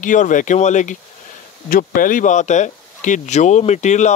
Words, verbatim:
की और वैक्यूम वाले की। जो पहली बात है कि जो मटीरियल